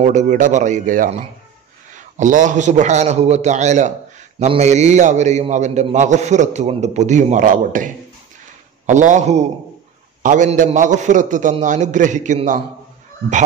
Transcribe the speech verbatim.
ോട് വിട പറയുകയാണ്. അല്ലാഹു സുബ്ഹാനഹു വ തആല നമ്മെ എല്ലാവരെയും അവൻ്റെ മഗ്ഫിറത്ത് കൊണ്ട് പൊതിയുമാറാവട്ടെ. അല്ലാഹു അവൻ്റെ മഗ്ഫിറത്ത് തന്ന് അനുഗ്രഹിക്കുന്ന